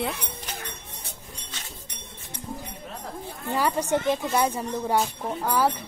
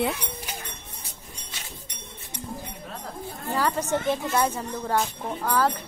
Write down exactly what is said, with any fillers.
यहाँ पे से गए थे गाइस हम लोग रात को आग